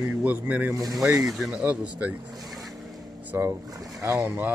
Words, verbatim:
It was minimum wage in the other states. So, I don't know.